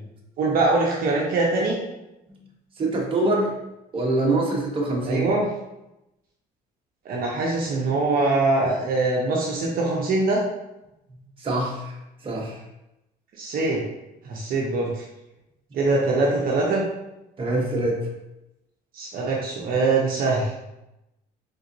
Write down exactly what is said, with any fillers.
قول بقى، قول اختيارين كده تاني. ستة اكتوبر ولا ناصر ستة وخمسين؟ ايوه، انا حاسس ان هو آه، نص ستة وخمسين ده. صح صح. حسيت حسيت برضه. كده تلاتة تلاتة. تلاتة تلاتة. اسألك سؤال سهل.